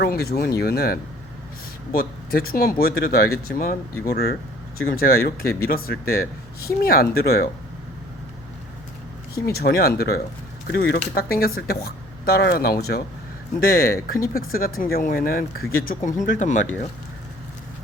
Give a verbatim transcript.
온 게 좋은 이유는 뭐 대충만 보여드려도 알겠지만 이거를 지금 제가 이렇게 밀었을 때 힘이 안 들어요. 힘이 전혀 안 들어요. 그리고 이렇게 딱 당겼을 때 확 따라 나오죠. 근데 크니펙스 같은 경우에는 그게 조금 힘들단 말이에요.